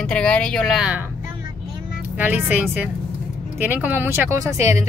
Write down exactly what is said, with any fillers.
entregar ellos la, la licencia. Tienen como muchas cosas así adentro.